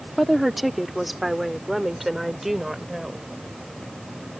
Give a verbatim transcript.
Whether her ticket was by way of Leamington I do not know.